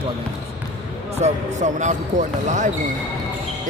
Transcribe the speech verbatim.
So, so when I was recording the live one,